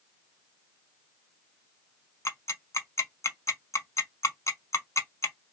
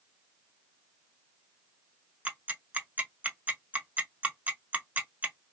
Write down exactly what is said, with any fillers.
(no speech)